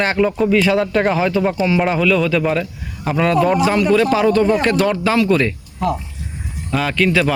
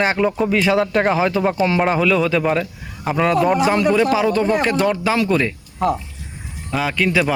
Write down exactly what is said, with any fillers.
এক লক্ষ বিশ হাজার টাকা হয়তো বা কম বাড়া হলেও হতে পারে, আপনারা দরদাম করে পারতপক্ষে দরদাম করে কিনতে পারেন।